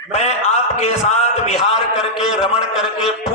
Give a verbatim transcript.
मैं आपके साथ विहार करके रमण करके